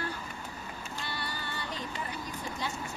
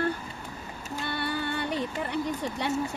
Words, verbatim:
na liter ang ginsudlan mo sa